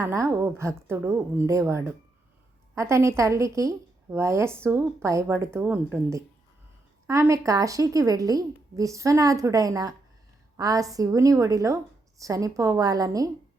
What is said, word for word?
అన ఓ భక్తుడు ఉండేవాడు. అతని తల్లికి వయస్సు పైబడుతూ ఉంటుంది. ఆమె కాశీకి వెళ్ళి విశ్వనాథుడైన ఆ శివుని ఒడిలో చనిపోవాలని